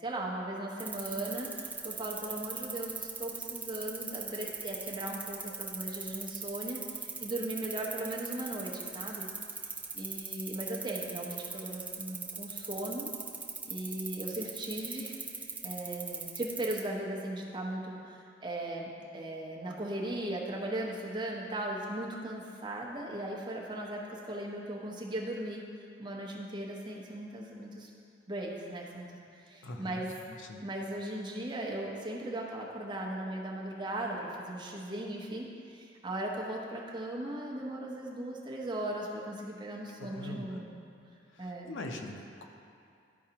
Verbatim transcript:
sei lá, uma vez na semana, eu falo, pelo amor de Deus, eu estou precisando quebrar um pouco essas noites de insônia e dormir melhor pelo menos uma noite, sabe? E, mas eu tenho realmente problemas com, com sono e eu sempre tive, é, tive períodos da vida assim, de estar muito é, é, na correria, trabalhando, estudando e tal, muito cansada, e aí foram, foram as épocas que eu lembro que eu conseguia dormir uma noite inteira sem, sem muitas, muitos breaks, né? Sem, Mas, mas hoje em dia eu sempre dou aquela acordada no meio da madrugada pra fazer um xizinho, enfim. A hora que eu volto pra cama, eu demoro às vezes duas, três horas pra conseguir pegar no sono de novo. É. Imagina,